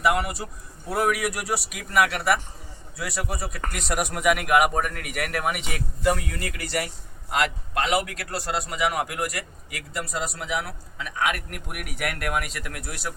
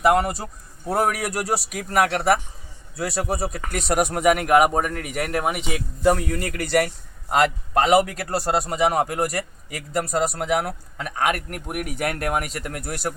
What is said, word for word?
બતાવવાનો છું, પૂરો વિડીયો જોજો, સ્કીપ ના કરતા. જોઈ શકો છો કેટલી સરસ મજાની ગાળા બોર્ડરની ડિઝાઇન રહેવાની છે, એકદમ યુનિક ડિઝાઇન. આ પાલાવ બી કેટલો સરસ મજાનો આપેલો છે, એકદમ સરસ મજાનો. અને આ રીતની પૂરી ડિઝાઇન રહેવાની છે, તમે જોઈ શકો